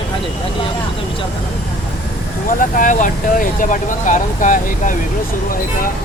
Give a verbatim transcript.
विचार करा. तुम्हाला काय वाटतं याच्या पाठीमागे कारण काय आहे? काय वेगळं सुरू आहे का?